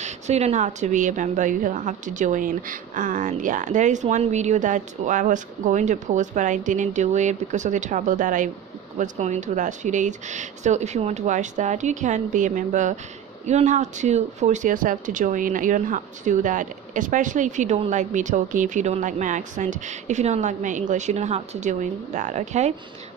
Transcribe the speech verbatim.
so you don't have to be a member, you have to join. And yeah, there is one video that I was going to post, but I didn't do it because of the trouble that I was going through last few days. So if you want to watch that, you can be a member. You don't have to force yourself to join. You don't have to do that, especially if you don't like me talking, if you don't like my accent, if you don't like my English. You don't have to doing that, okay?